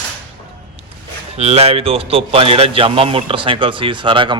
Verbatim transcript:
ਲੈ ਵੀ ਦੋਸਤੋ ਆਪਾਂ ਜਿਹੜਾ ਜਾਮਾ ਮੋਟਰਸਾਈਕਲ ਸੀ ਸਾਰਾ ਕੰਮ